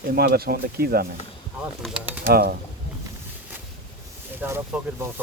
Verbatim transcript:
এই মাদার সম্বন্ধে কি জানেন? হ্যাঁ, এটা আরো ফকির বংশ।